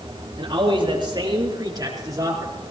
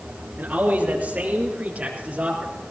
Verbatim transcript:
And always that same pretext is offered.